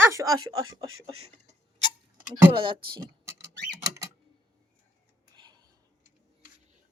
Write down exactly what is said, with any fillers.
আসো আসো আসো আসো আসো আমি চলে যাচ্ছি।